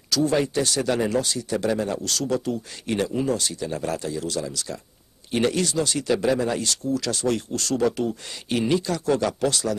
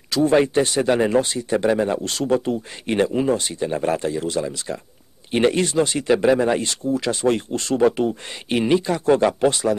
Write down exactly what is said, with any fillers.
Čuvajte se da ne nosite bremena u subotu i ne unosite na vrata Jeruzalemska. I ne iznosite bremena iz kuća svojih u subotu i nikako ga poslane